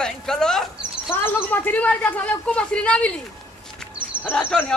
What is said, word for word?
Kalau Pak lu ke masjid mari jangan sampai aku masjid na mili. Ada con